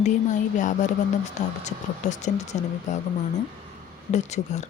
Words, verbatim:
ഇന്ത്യയുമായി വ്യാപാരബന്ധം സ്ഥാപിച്ച പ്രൊട്ടസ്റ്റന്റ് ജനവിഭാഗമാണ് ഡച്ചുകാർ.